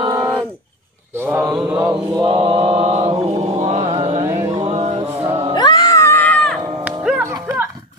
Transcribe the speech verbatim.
Sallallahu alaihi wasallam.